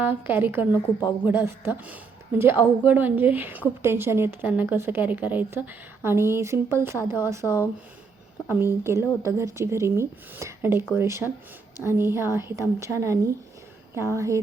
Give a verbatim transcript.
Carry करणं खूप अवघड असतं. म्हणजे अवघड म्हणजे खूप टेन्शन येतं त्यांना कसं कॅरी करायचं. आणि सिम्पल साधं असं आम्ही केलं होतं घरची घरी मी डेकोरेशन. आणि ह्या आहेत आमच्या नानी, ह्या आहेत